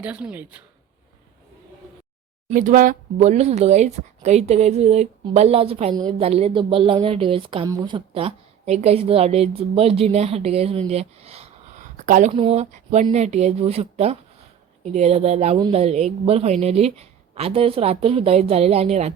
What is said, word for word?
जास्त नाही गाईच. मी तुम्हाला बोललोच होतो गाईच, काही तर काही बल लावायचं फायनल झालेलं आहे. तो बल लावण्यासाठी गाईच काम होऊ शकता. एक काही सुद्धा झाले बल जिण्यासाठी गाईच म्हणजे कालखनो पडण्यासाठी गाईच होऊ शकता. इथे आता लावून झाले एक बल फायनली. आता रात्र सुद्धा झालेलं आणि रात्री